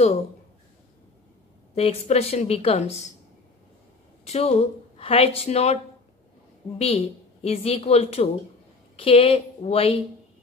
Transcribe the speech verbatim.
So the expression becomes two H naught B is equal to K Y